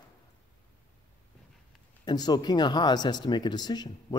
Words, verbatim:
And so King Ahaz has to make a decision. What